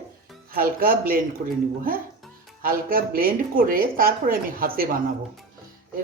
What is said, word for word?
হালকা ব্লেন্ড করে নেব। হ্যাঁ, হালকা ব্লেন্ড করে তারপরে আমি হাতে বানাবো।